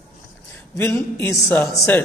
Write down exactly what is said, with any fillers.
Will is uh, said